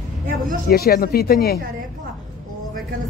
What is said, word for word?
Evo, još, još jedno pitanje. Ja rekla, ovaj, kada